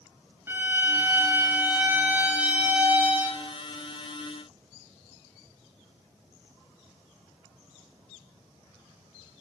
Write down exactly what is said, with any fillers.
(no speech)